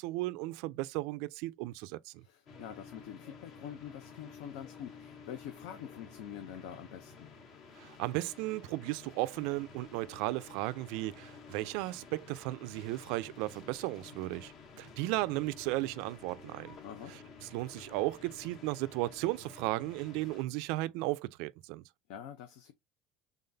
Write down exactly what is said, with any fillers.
abzuholen und Verbesserungen gezielt umzusetzen. Ja, das mit den Feedbackrunden, das klingt schon ganz gut. Welche Fragen funktionieren denn da am besten? Am besten probierst du offene und neutrale Fragen wie: Welche Aspekte fanden Sie hilfreich oder verbesserungswürdig? Die laden nämlich zu ehrlichen Antworten ein. Aha. Es lohnt sich auch, gezielt nach Situationen zu fragen, in denen Unsicherheiten aufgetreten sind. Ja, das ist